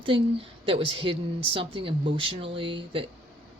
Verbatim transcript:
something that was hidden, something emotionally that